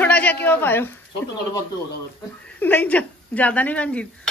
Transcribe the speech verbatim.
थोड़ा जा घ्यो पायो नहीं ज्यादा नहीं भैन जी